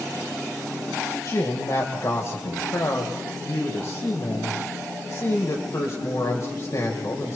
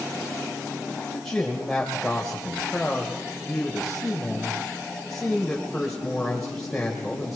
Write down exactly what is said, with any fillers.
Jim, that gossiping crowd viewed a seaman seemed at first more unsubstantial than